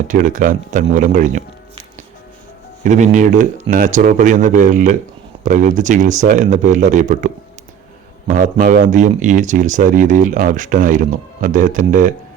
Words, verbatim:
മാറ്റിയെടുക്കാൻ തന്മൂലം കഴിഞ്ഞു. ഇത് പിന്നീട് നാച്ചുറോപ്പതി എന്ന പേരിൽ, പ്രകൃതി ചികിത്സ എന്ന പേരിൽ അറിയപ്പെട്ടു. മഹാത്മാഗാന്ധിയും ഈ ചികിത്സാ രീതിയിൽ ആകൃഷ്ടനായിരുന്നു. അദ്ദേഹത്തിൻ്റെ